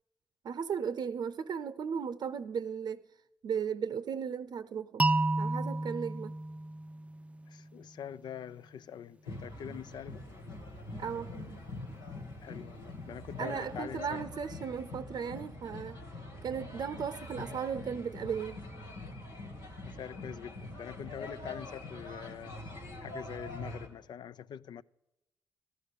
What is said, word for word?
على حسب الأوتيل، هو الفكرة إن كله مرتبط بال... بال... بالأوتيل اللي أنت هتروحه، على حسب كام نجمة. الس- السعر ده رخيص قوي، انت متأكدة من السعر ده؟ أو حلو والله، ده انا كنت عايز أنا كنت اتعلم بعمل سباحة. سيرش من فترة يعني، فكانت ده متوسط الأسعار اللي كانت بتقابلني. سعر كويس جدا، ده انا كنت اقول لك تعالى نسافر آه، حاجة زي المغرب مثلا، انا سافرت